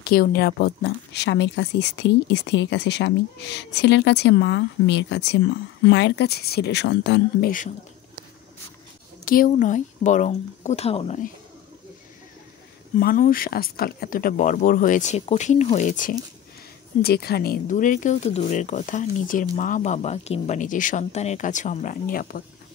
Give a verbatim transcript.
কেউ নিরাপদ না। স্বামীর কাছে স্ত্রী, স্ত্রীর কাছে স্বামী, ছেলের কাছে মা, মেয়ের কাছে মা, মায়ের কাছে ছেলের সন্তান, মেয়ের সন্তান। কেউ নয়, বরং কোথাও নয়। মানুষ আজকাল এতটা বর্বর হয়েছে, কঠিন হয়েছে, যেখানে দূরের কেউ তো দূরের কথা, নিজের মা বাবা কিংবা নিজের সন্তানের কাছেও আমরা নিরাপদ।